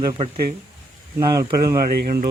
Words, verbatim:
பட்டு நாங்கள் பெருமை அடைகின்றோம்.